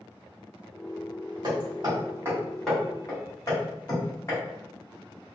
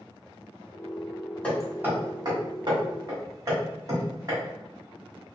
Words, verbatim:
(no speech)